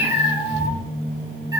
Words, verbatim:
(no speech)